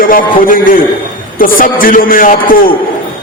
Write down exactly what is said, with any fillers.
जब आप खोजेंगे तो सब जिलों में आपको